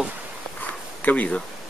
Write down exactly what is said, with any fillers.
Capito?